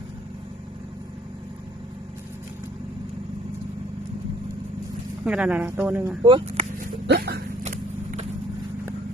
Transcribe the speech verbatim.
กระดาษตัวหนึ่งอ่ะ